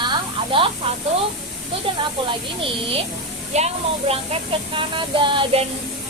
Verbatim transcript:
Ada satu student aku lagi nih yang mau berangkat ke Kanada dan